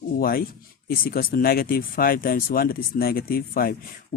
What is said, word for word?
y is equals to negative five times one, that is negative five.